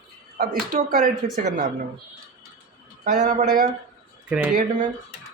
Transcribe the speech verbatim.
अब स्टॉक का rate fix करना है आपने को, कहाँ जाना पड़ेगा, क्रिएट में।